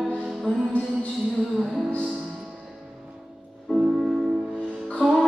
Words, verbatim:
When did you exit?